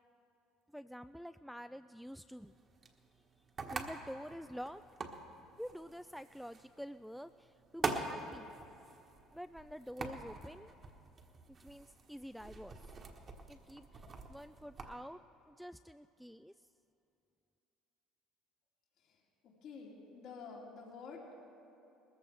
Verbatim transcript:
For example, like marriage used to be. When the door is locked, you do the psychological work to be happy. But when the door is open, which means easy divorce, you keep one foot out just in case. Okay, the the word